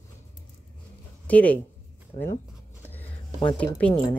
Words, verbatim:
tirei, tá vendo? Com o antigo pininho, né?